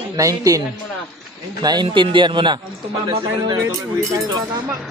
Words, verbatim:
nineteen. Naintindihan mo na. Tumama kayo ng weight, hindi tayo tatama.